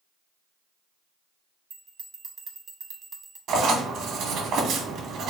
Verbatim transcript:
(no speech)